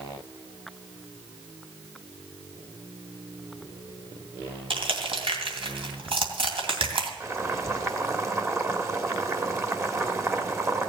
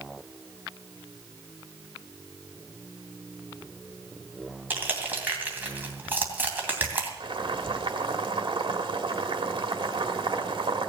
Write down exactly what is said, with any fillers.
(no speech)